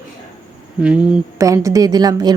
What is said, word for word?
Pant দিয়ে দিলাম। এর